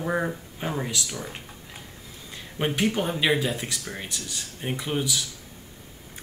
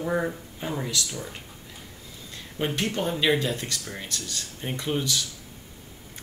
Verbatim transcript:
where memory is stored. When people have near-death experiences, it includes